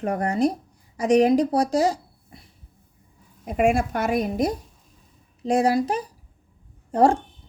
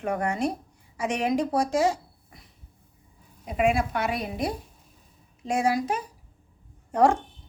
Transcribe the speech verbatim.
లో కానీ అది ఎండిపోతే ఎక్కడైనా పారేయండి, లేదంటే ఎవరు